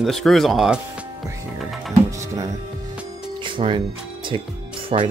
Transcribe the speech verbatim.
The screw is off here. I'm just gonna try and take pry